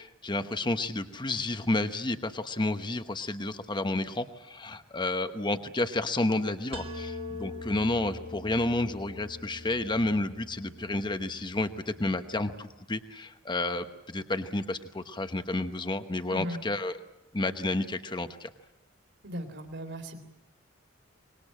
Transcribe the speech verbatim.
J'ai l'impression aussi de plus vivre ma vie et pas forcément vivre celle des autres à travers mon écran, heu, ou en tout cas faire semblant de la vivre. Donc heu, non, non, pour rien au monde je regrette ce que je fais et là même le but c'est de pérenniser la décision et peut-être même à terme tout couper. Heu, peut-être pas LinkedIn parce que pour le travail j'en ai quand même besoin, mais voilà en tout Mmh. cas, heu, ma dynamique actuelle en tout cas. D'accord, bah, merci.